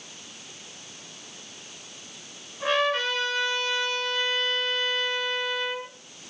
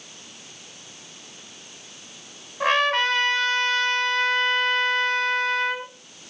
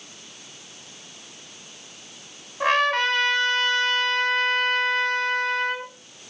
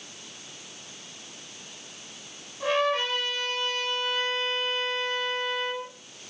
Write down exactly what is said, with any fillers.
(no speech)